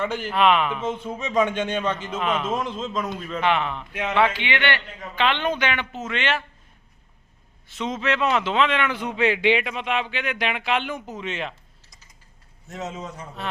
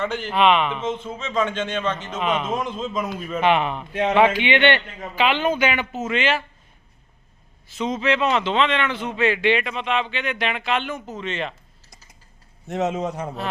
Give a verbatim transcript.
ਹਾਂ ਤੇ ਸੂਬੇ ਬਣ ਜਾਂਦੀਆਂ ਬਾਕੀ ਦੋਵਾਂ ਦੋਵਾਂ ਨੂੰ ਸੂਬੇ ਬਣੂਗੀ ਬੈਠ ਹਾਂ ਬਾਕੀ ਇਹਦੇ ਕੱਲ ਨੂੰ ਦਿਨ ਪੂਰੇ ਆ ਸੂਬੇ ਭਾਵੇਂ ਦੋਵਾਂ ਦਿਨਾਂ ਨੂੰ ਸੂਬੇ ਡੇਟ ਮੁਤਾਬਕ ਇਹਦੇ ਦਿਨ ਕੱਲ ਨੂੰ ਪੂਰੇ ਆ ਇਹ ਵਾਲੂ ਆ ਥਣ